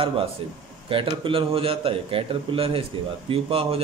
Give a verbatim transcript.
Larva से caterpillar हो जाता है, कैटरपिलर है, इसके बाद प्यूपा हो जाता है।